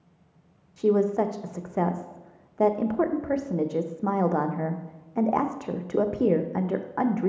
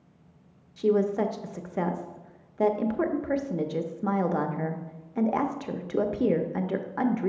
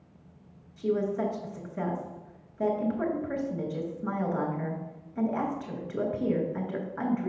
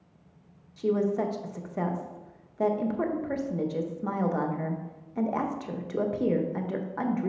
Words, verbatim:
She was such a success that important personages smiled on her, and asked her to appear under undreamed circumstances.